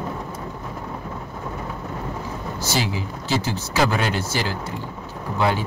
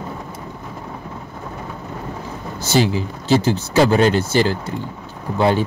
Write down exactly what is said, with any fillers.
Singing Kitu Cabaret zero three kembali